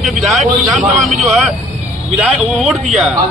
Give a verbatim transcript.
विधायक विधानसभा में जो है विधायक वोट दिया